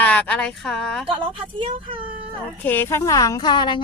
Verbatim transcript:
จากอะไรคะเกาะล้อพาเที่ยวค่ะโอเคข้างหลังค่ะ